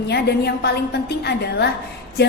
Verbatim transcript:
Dan yang paling penting adalah